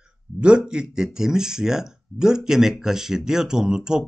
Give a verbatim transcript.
dört litre temiz suya dört yemek kaşığı diatomlu top